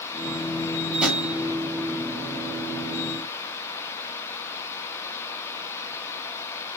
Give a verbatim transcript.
(no speech)